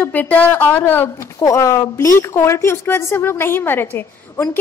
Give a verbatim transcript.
Bitter और bleak cold थी उसकी वजह से वो लोग नहीं मरे थे। उनके